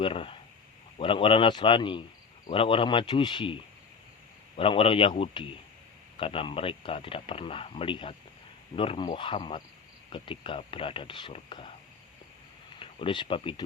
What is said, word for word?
orang-orang Nasrani, orang-orang Majusi, orang-orang Yahudi, karena mereka tidak pernah melihat Nur Muhammad ketika berada di surga. Oleh sebab itu